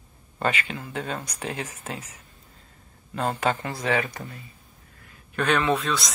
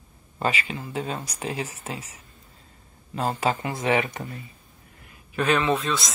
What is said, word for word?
Eu acho que não devemos ter resistência. Não, tá com zero também. Eu removi o